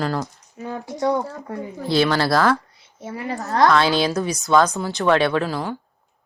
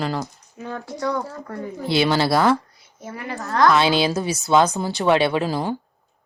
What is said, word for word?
ఏమనగా ఆయన యందు విశ్వాసముంచు వాడెవడును